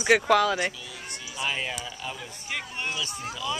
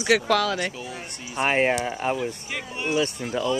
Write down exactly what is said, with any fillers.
Good quality. I uh, I was listening to old